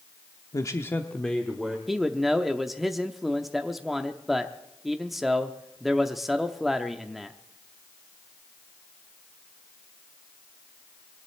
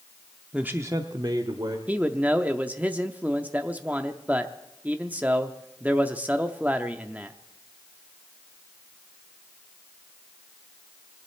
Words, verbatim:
Then she sent the maid away. He would know it was his influence that was wanted, but even so, there was a subtle flattery in that.